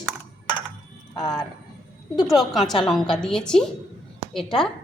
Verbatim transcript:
আর দুটো কাঁচা লঙ্কা দিয়েছি। এটা